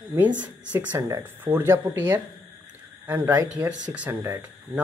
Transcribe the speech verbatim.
means six hundred. four ja put here and write here six hundred. Now